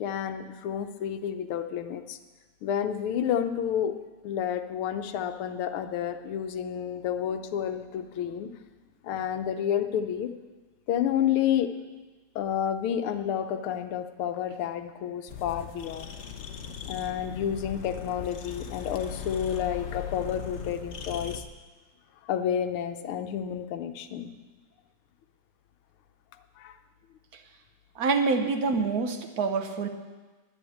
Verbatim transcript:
can roam freely without limits. When we learn to let one sharpen the other using the virtual to dream and the real to live, then only uh, we unlock a kind of power that goes far beyond and using technology and also like a power rooted in choice, awareness, and human connection. And maybe the most powerful